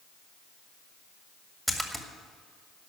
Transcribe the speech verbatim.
(no speech)